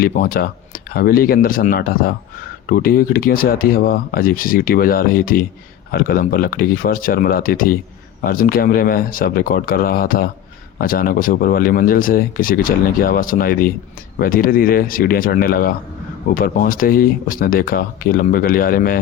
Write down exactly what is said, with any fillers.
पहुंचा। हवेली के अंदर सन्नाटा था। टूटी हुई खिड़कियों से आती हवा अजीब सी सीटी बजा रही थी। हर कदम पर लकड़ी की फर्श चरमराती थी। अर्जुन कैमरे में सब रिकॉर्ड कर रहा था। अचानक उसे ऊपर वाली मंजिल से किसी के चलने की आवाज़ सुनाई दी। वह धीरे धीरे सीढ़ियाँ चढ़ने लगा। ऊपर पहुंचते ही उसने देखा कि लंबे गलियारे में